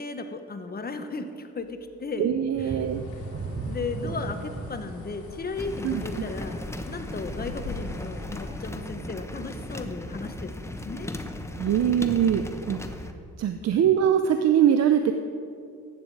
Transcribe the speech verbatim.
えなこあの笑い声が聞こえてきえて、え。で、ドア開けっぱなんで、チラリってうん。気づいたら、なんと外国人の抹茶の先生が楽しそうに話してるんですね。へえ。あ、じゃ、現場を先に見られて